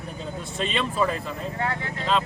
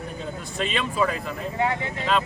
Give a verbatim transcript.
संयम सोडायचा नाही.